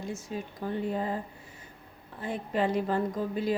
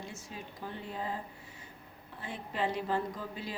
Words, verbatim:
sweet corn लिया है, एक प्याली बंद गोभी लिया,